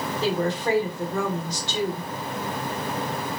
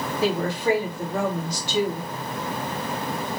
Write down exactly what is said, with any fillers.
They were afraid of the Romans too.